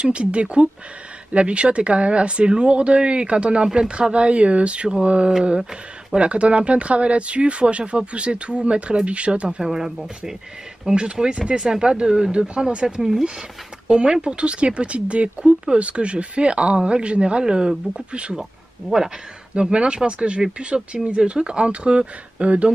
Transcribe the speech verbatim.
une petite découpe. La Big Shot est quand même assez lourde et quand on est en plein travail euh, sur... Euh, voilà, quand on est en plein travail là-dessus, il faut à chaque fois pousser tout, mettre la Big Shot, enfin voilà, bon c'est... Donc je trouvais que c'était sympa de, de prendre cette mini. Au moins pour tout ce qui est petite découpe, ce que je fais en règle générale euh, beaucoup plus souvent. Voilà, donc maintenant je pense que je vais plus optimiser le truc entre... Euh, donc